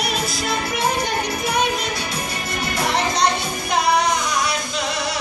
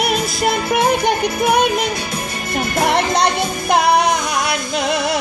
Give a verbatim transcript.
Shine bright like a diamond, shine bright like a diamond.